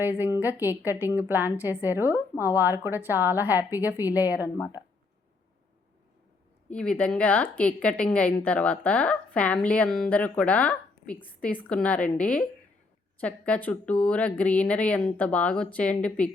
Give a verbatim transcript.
సర్ప్రైజింగ్గా cake cutting plan చేశారు. మా వారు కూడా చాలా హ్యాపీగా ఫీల్ అయ్యారనమాట. ఈ విధంగా కేక్ కటింగ్ అయిన తర్వాత ఫ్యామిలీ అందరూ కూడా పిక్స్ తీసుకున్నారండి. చక్కగా చుట్టూరా గ్రీనరీ ఎంత బాగా వచ్చాయండి పిక్